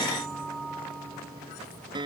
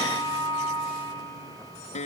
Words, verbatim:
(no speech)